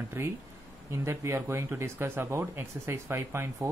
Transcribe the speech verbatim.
Country. In that we are going to discuss about exercise five point four